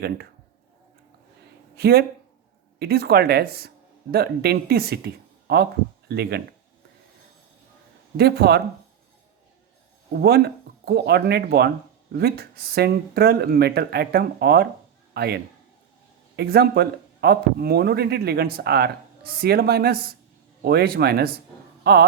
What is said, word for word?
end. Here it is called as the denticity of ligand. They form one coordinate bond with central metal atom or ion. Example of monodentate ligands are Cl minus, OH minus, or